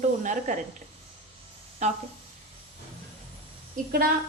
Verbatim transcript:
ఉన్నారు current. Okay, ఇక్కడ